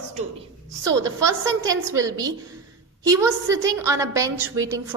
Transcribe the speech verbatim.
story. So the first sentence will be, he was sitting on a bench waiting for